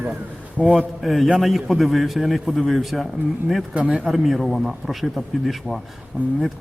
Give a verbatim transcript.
От, я на їх подивився, я на їх подивився, нитка не армірована, прошита підійшла. Нитка